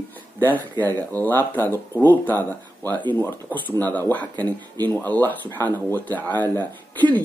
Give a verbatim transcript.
داخلك لابتاada قلوبتاada waa inuu arto ku sugnaada waxa kani inuu Allah subhanahu wa ta'ala